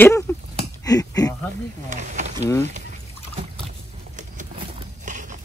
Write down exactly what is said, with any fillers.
chín. Hết biết nè. Ừ.